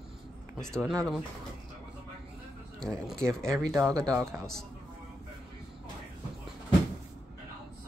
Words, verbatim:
Let's do another one. Give every dog a dog house.